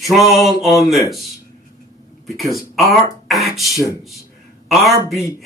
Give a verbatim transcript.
strong on this, because our actions, our behavior,